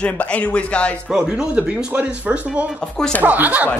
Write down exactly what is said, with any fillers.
But anyways, guys. Bro, do you know what the Beam Squad is, first of all? Of course I know Bro, Beam I got Squad.